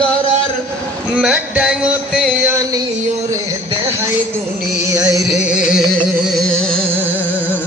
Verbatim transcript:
মেডাঙ্গতে আনি ওরে দেহাই দুনিয়ায় রে।